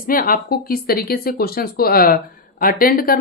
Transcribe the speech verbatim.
इसमें आपको किस तरीके से क्वेश्चंस को अटेंड करना